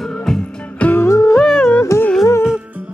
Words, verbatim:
(no speech)